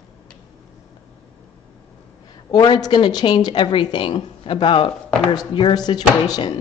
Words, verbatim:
Or it's going to change everything about your, your situation.